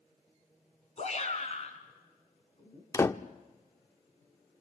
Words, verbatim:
(no speech)